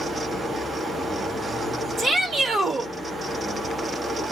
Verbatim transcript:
Damn you!